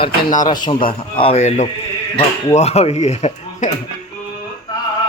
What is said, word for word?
ਕਿੰਨਾ ਰਸ਼ ਹੁੰਦਾ। ਆ ਵੇਖ ਲਓ ਬਾਪੂ ਆ ਵੀ ਹੈ।